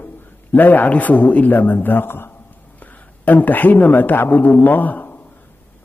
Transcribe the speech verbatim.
لا يعرفه إلا من ذاقه. أنت حينما تعبد الله